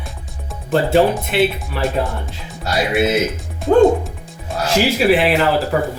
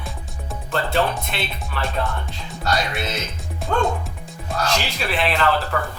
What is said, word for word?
But don't take my ganj. Irie. Woo! Wow. She's going to be hanging out with the purple